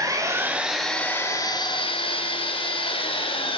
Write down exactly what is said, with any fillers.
(no speech)